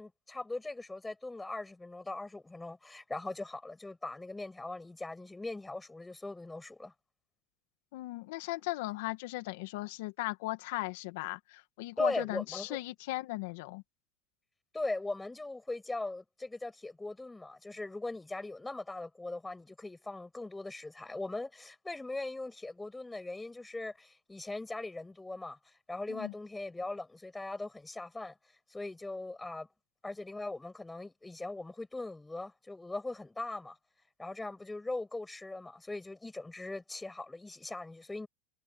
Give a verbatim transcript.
差不多这个时候再炖个二十分钟到二十五分钟，然后就好了，就把那个面条往里一加进去，面条熟了就所有东西都熟了。嗯，那像这种的话，就是等于说是大锅菜是吧？我一锅就能吃一天的那种。对，我们就会叫这个叫铁锅炖嘛，就是如果你家里有那么大的锅的话，你就可以放更多的食材。我们为什么愿意用铁锅炖呢？原因就是以前家里人多嘛，然后另外冬天也比较冷，所以大家都很下饭，所以就啊、呃，而且另外我们可能以前我们会炖鹅，就鹅会很大嘛，然后这样不就肉够吃了嘛，所以就一整只切好了一起下进去，所以